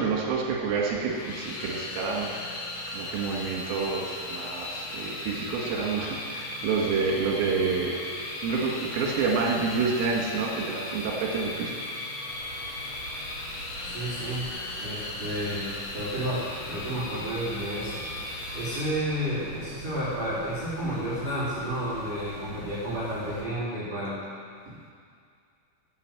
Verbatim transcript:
Los juegos que jugué así que, que, que necesitaban como que movimientos más eh, físicos eran los de, los de, creo que se llamaban Just Dance, ¿no? Que te das un tapete en el piso. Sí, sí, este, creo que no, creo que me acuerdo de eso. Ese, ese, ese es como Just Dance, ¿no? Donde competían con bastante gente, para